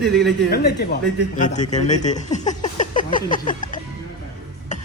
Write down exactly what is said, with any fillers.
Lagi lagi. Lagi. Lagi. Lagi. Lagi.